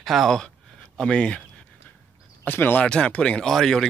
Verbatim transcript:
how, I mean, I spent a lot of time putting an audio together.